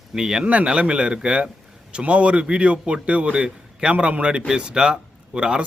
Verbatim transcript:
நீ என்ன நிலைமையில் இருக்க, சும்மா ஒரு வீடியோ போட்டு ஒரு கேமரா முன்னாடி பேசிட்டா ஒரு அரசு